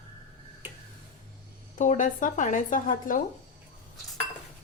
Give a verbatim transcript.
थोडासा पाण्याचा हात लावू